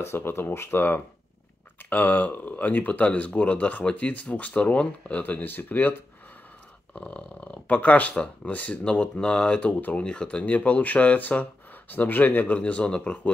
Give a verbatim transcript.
потому что э, они пытались город охватить с двух сторон, это не секрет. Э, пока что на, на, вот, на это утро у них это не получается. Снабжение гарнизона проходит